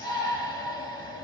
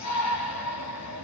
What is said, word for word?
(no speech)